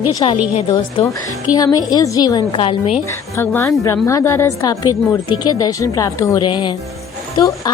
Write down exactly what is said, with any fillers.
भाग्यशाली है दोस्तों कि हमें इस जीवन काल में भगवान ब्रह्मा द्वारा स्थापित मूर्ति के दर्शन प्राप्त हो रहे हैं। तो